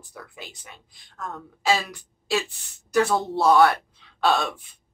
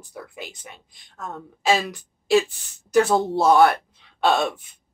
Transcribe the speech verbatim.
they're facing. Um, and it's, there's a lot of